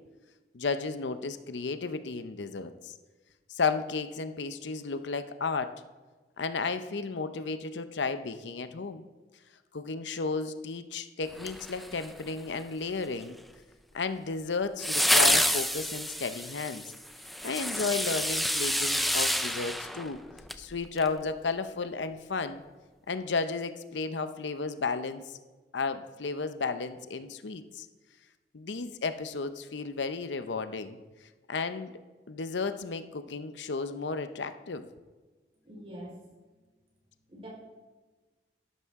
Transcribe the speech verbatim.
Judges notice creativity in desserts. Some cakes and pastries look like art, and I feel motivated to try baking at home. Cooking shows teach techniques like tempering and layering, and desserts require focus and steady hands. I enjoy learning plating of desserts too. Sweet rounds are colorful and fun, and judges explain how flavors balance uh, flavors balance in sweets. These episodes feel very rewarding, and desserts make cooking shows more attractive. Yes.